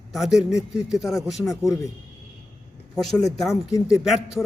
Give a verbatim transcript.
তাদের নেতৃত্বে তারা ঘোষণা করবে ফসলের দাম কিনতে ব্যর্থ